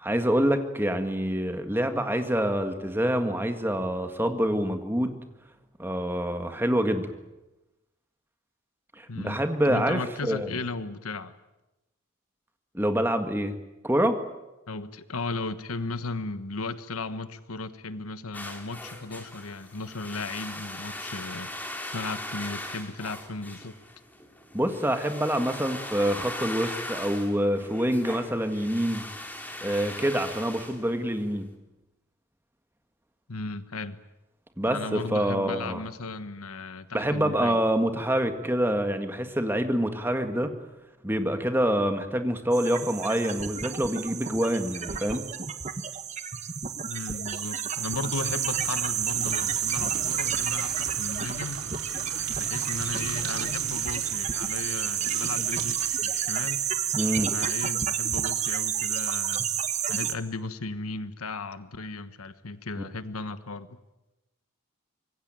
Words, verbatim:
عايز اقول لك يعني لعبة عايزة التزام وعايزة صبر ومجهود. آه، حلوة جدا. مم. بحب، عارف. متمركزة في ايه لو بتلعب؟ لو بلعب ايه كرة. لو بت... اه لو تحب مثلا دلوقتي تلعب ماتش كورة، تحب مثلا لو ماتش حداشر يعني حداشر لاعب أو ماتش آه، ملعب كبير، تحب تلعب فين بالظبط؟ بص، احب العب مثلا في خط الوسط او في وينج مثلا يمين. آه، كده عشان انا بشوط برجلي اليمين. امم حلو. أنا بس ف برضو أحب ألعب مثلا آه، تحت بحب الهجوم. ابقى متحرك كده، يعني بحس اللعيب المتحرك ده بيبقى كده محتاج مستوى لياقة معين، وبالذات لو بيجيب اجوان، يعني فاهم. امم بالظبط، أنا برضو بحب أتحرك برضو، لما بحب ألعب كورة بحب ألعب تحت المهاجم، بحيث إن أنا إيه أنا بحب أباصي عليا، يعني بلعب برجلي الشمال، امم فايه بحب ابصي اوي كده، احب ادي بص يمين بتاع عرضية مش عارف ايه كده، احب انا الحوار ده.